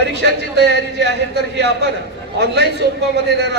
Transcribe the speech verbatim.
परीक्षांची तयारी जी आहे तर ही आपण ऑनलाईन स्वरूपामध्ये